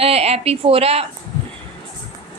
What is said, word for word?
एपिफोरा